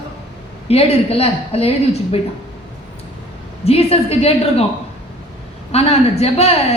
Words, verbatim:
ஏடு இருக்குல்ல, அதில் எழுதி வச்சுட்டு போயிட்டான். ஜீசஸ்க்கு கேட்டிருக்கோம், ஆனால் அந்த ஜெப